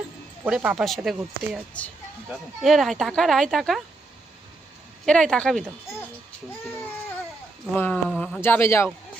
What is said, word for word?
পরে পাপার সাথে ঘুরতে যাচ্ছে। এ রায় টাকা, রায় টাকা, এ রায় তাকাবি তো, যাবে যাও।